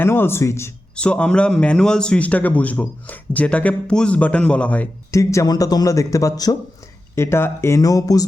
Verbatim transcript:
Manual switch. So আমরা manual সুইচটাকে বুঝবো, যেটাকে পুশ বাটন বলা হয়। ঠিক যেমনটা তোমরা দেখতে পাচ্ছ, এটা এনও পুশ